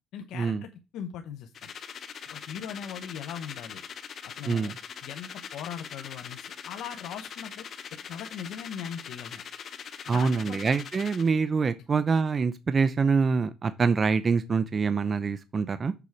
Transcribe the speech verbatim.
నేను హ్మ్. క్యారెక్టర్‌కి ఎక్కువ ఇంపార్టెన్స్ ఇస్తాను. ఒక హీరో అనేవాడు ఎలా ఉండాలి? అతను హ్మ్. ఎంత పోరాడతాడు అనేసి అలా రాసుకున్నప్పుడు ఒక కథకు నిజమైన న్యాయం చేయగలను. అవునండి. దానికోసం అయితే మీరు ఎక్కువగా ఇన్‌స్పిరేషన్ అతని రైటింగ్స్ నుంచి ఏమన్నా తీసుకుంటారా?